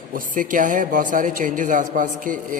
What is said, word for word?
उससे क्या है, बहुत सारे चेंजेस आसपास के